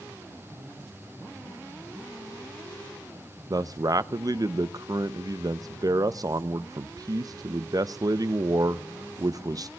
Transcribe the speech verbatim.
Thus rapidly did the current of events bear us onward from peace to the desolating war which was